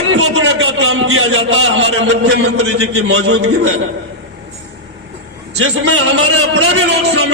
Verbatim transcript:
पत्रों का काम किया जाता है हमारे मुख्यमंत्री जी की मौजूदगी में, जिसमें हमारे अपने भी लोग शामिल